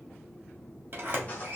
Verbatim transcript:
(no speech)